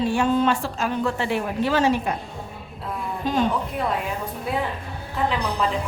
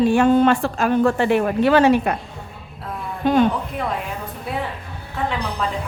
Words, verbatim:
yang masuk anggota dewan. Gimana nih Kak? Uh, hmm. Oke okay lah ya, maksudnya kan emang pada